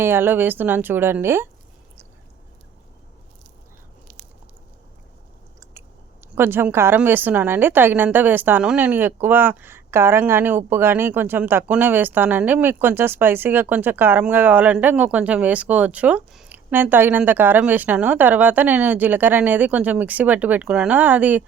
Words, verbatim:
వేయాలో వేస్తున్నాను చూడండి. కొంచెం కారం వేస్తున్నానండి, తగినంత వేస్తాను. నేను ఎక్కువ కారం కానీ ఉప్పు కానీ కొంచెం తక్కువనే వేస్తానండి. మీకు కొంచెం స్పైసీగా కొంచెం కారంగా కావాలంటే ఇంకో కొంచెం వేసుకోవచ్చు. నేను తగినంత కారం వేసినాను. తర్వాత నేను జీలకర్ర అనేది కొంచెం మిక్సీ పట్టి పెట్టుకున్నాను. అది